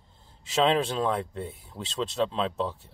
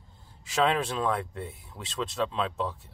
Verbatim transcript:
Shiners in Live B. We switched up my buck.